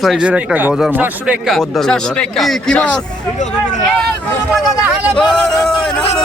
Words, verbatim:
সাইজের একটা গজার মাছ পদ্মার গজা কি মাছ